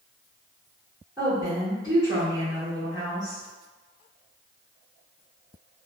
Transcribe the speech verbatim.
Oh, Ben, do draw me another little house.